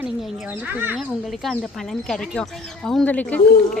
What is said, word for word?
நீங்கள் இங்கே வந்து கொடுங்க, உங்களுக்கு அந்த பலன் கிடைக்கும். அவங்களுக்கு